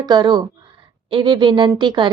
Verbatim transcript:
કરો એવી વિનંતી કરે